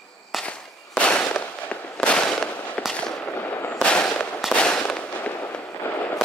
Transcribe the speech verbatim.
(no speech)